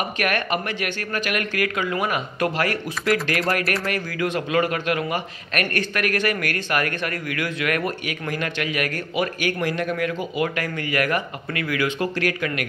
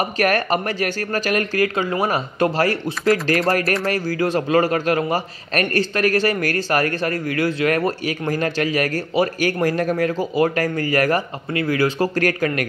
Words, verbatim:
अब क्या है, अब मैं जैसे ही अपना चैनल क्रिएट कर लूँगा ना तो भाई उस पर डे बाय डे मैं वीडियोस अपलोड करता रहूँगा एंड इस तरीके से मेरी सारी की सारी वीडियोस जो है वो एक महीना चल जाएगी और एक महीने का मेरे को और टाइम मिल जाएगा अपनी वीडियोस को क्रिएट करने के